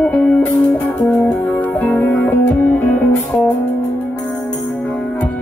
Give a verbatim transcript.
(no speech)